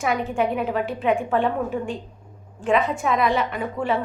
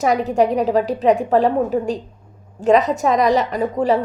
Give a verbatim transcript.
కష్టానికి తగినటువంటి ప్రతిఫలం ఉంటుంది. గ్రహచారాల అనుకూలంగా